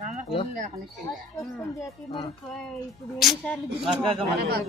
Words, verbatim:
ఇప్పుడు ఎన్నిసార్లు